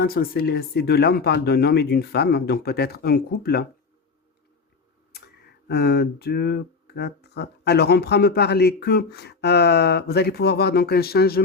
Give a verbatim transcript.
Ces deux-là, on parle d'un homme et d'une femme, donc peut-être un couple. Euh, deux, quatre... Alors, on ne pourra me parler que... Euh, vous allez pouvoir voir donc un changement.